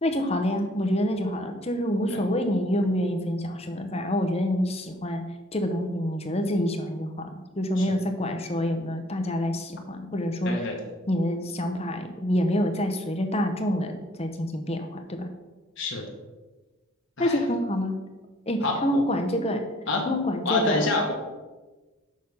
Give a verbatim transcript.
那就好了呀，我觉得那就好了，就是无所谓你愿不愿意分享什么，反而我觉得你喜欢这个东西，你觉得自己喜欢就好了，就说没有是，在管说有没有大家在喜欢，或者说对对对，你的想法也没有在随着大众的在进行变化，对吧？是，那就哎，很好了。哎，他们好，管这个，他们啊，管这啊，等一个，下，